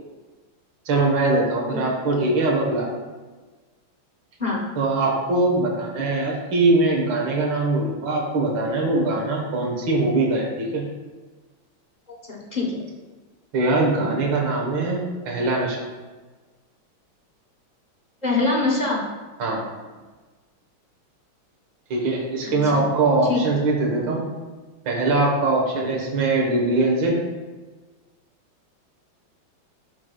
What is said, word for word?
चलो मैं देता हूँ फिर आपको, ठीक है अब अगला। हाँ। तो आपको बताना है यार कि मैं गाने का नाम बोलूंगा, आपको बताना है वो गाना कौन सी मूवी का है, ठीक है। अच्छा ठीक है। तो यार गाने का नाम है पहला नशा। पहला नशा। हाँ ठीक है, इसके मैं अच्छा आपको ठीक है। ऑप्शंस भी दे देता हूँ। पहला आपका ऑप्शन है इसमें डी डी एल जे।